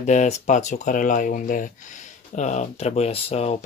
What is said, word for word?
de spațiu care îl ai, unde uh, trebuie să